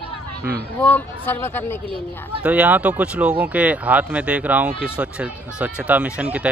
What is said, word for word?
वो सर्वे करने के लिए नहीं आ रहे। तो यहाँ तो कुछ लोगों के हाथ में देख रहा हूँ कि स्वच्छ स्वच्छता मिशन की